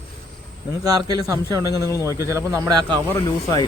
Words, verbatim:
നിങ്ങൾക്ക് ആർക്കെങ്കിലും സംശയം ഉണ്ടെങ്കിൽ നിങ്ങൾ നോക്കിയോ, ചിലപ്പോൾ നമ്മുടെ ആ കവർ ലൂസായി